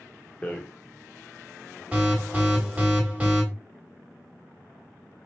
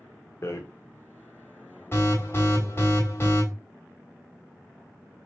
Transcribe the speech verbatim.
Okay.